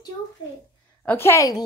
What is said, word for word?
Do it. Okay.